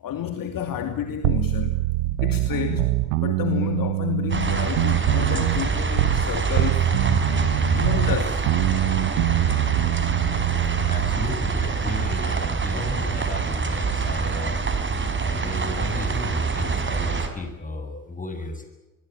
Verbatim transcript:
almost like a heartbeat in motion. It's strange, but the moment often brings clarity to the thinking circles, even dust. Absolutely, completely. And you know, like arguments like this are uh, they, they, they do this. They just keep uh, going.